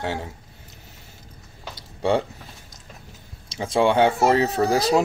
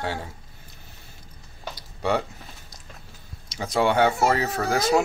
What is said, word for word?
kind of. But that's all I have for you for this one.